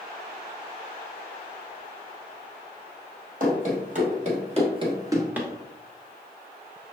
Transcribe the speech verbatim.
(no speech)